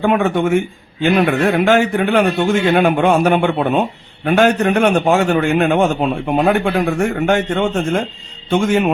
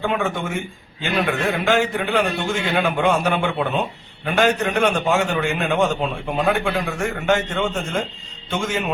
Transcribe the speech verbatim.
சட்டமன்ற தொகுதி என்னன்றது ரெண்டாயிரத்தி ரெண்டுல அந்த தொகுதிக்கு என்ன நம்பரோ அந்த நம்பர் போடணும். ரெண்டாயிரத்தி ரெண்டுல அந்த பாகத்தினுடைய என்னவோ அதை போடணும். இப்ப மண்ணாடிப்பட்டுன்றது ரெண்டாயிரத்தி இருபத்தி அஞ்சுல தொகுதி எண்